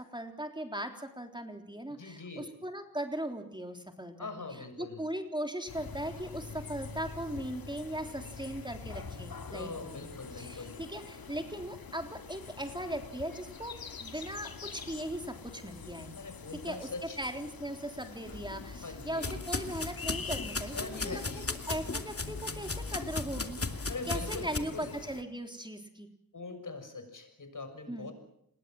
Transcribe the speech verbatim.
सफलता के बाद सफलता मिलती है ना, जी, जी। उसको ना कद्र होती है उस सफलता हाँ, की। हाँ, वो बिल्कुल। पूरी कोशिश करता है कि उस सफलता को मेंटेन या सस्टेन करके रखे लाइफ हाँ, में, बिल्कुल, बिल्कुल। ठीक है? लेकिन अब एक ऐसा व्यक्ति है जिसको बिना कुछ किए ही सब कुछ मिल गया है, अरे ठीक है? बिल्कुल उसके सच। पेरेंट्स ने उसे सब दे दिया हाँ या जी। उसे कोई मेहनत नहीं करनी पड़ी, तो मुझे लगता है कि ऐसे व्यक्ति को कैसे कद्र होगी? अरे कैसे बिल्कुल, वैल्यू बिल्कुल। पता चलेगी उस चीज़ की? पूर्णतः सच। ये तो आपने हुँ। बहुत